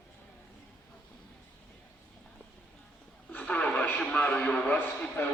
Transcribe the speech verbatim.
Mario Waski.